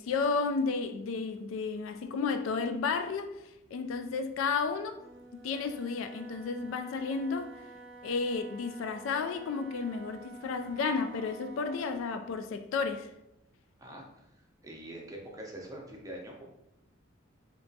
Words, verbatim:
de, de, de así como de todo el barrio. Entonces cada uno tiene su día, entonces van saliendo eh, disfrazados y como que el mejor disfraz gana, pero eso es por día, o sea, por sectores. Ah, ¿y en qué época es eso? ¿En fin de año?